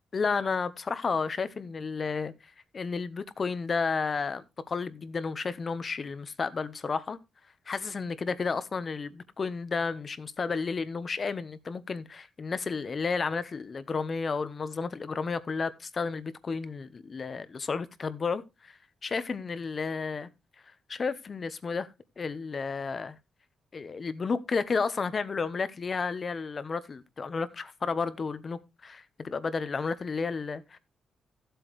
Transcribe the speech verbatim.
لا، انا بصراحه شايف ان ال ان البيتكوين ده متقلب جدا، ومش شايف ان هو مش المستقبل بصراحه. حاسس ان كده كده اصلا البيتكوين ده مش المستقبل. ليه؟ لانه مش امن. انت ممكن الناس ال- اللي هي العمليات الاجراميه او المنظمات الاجراميه كلها بتستخدم البيتكوين ل- لصعوبه تتبعه. شايف ان ال شايف ان اسمه ده ال البنوك كده كده اصلا هتعمل عملات ليها، اللي هي العملات اللي بتبقى عملات مشفره برضو. البنوك هتبقى بدل العملات اللي هي